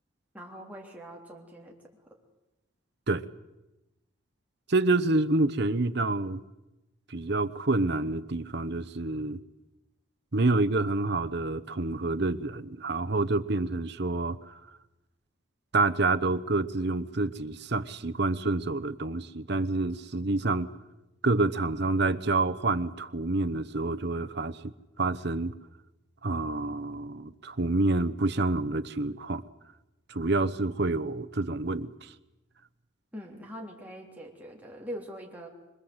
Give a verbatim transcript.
然后会需要中间的整合。对，这就是目前遇到比较困难的地方，就是没有一个很好的统合的人，然后就变成说，大家都各自用自己上习惯顺手的东西，但是实际上各个厂商在交换图面的时候，就会发现发生呃图面不相容的情况，主要是会有这种问题。嗯，然后你可以解决的，例如说一个